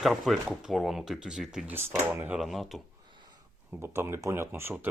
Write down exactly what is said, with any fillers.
Карпетку порвану ти звідти дістала, не гранату. Бо там непонятно, що в тебе.